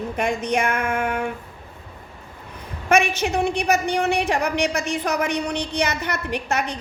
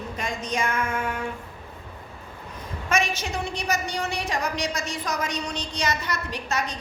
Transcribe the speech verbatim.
कर दिया। परीक्षित उनकी पत्नियों ने जब अपने पति सौवरी मुनि की आध्यात्मिकता की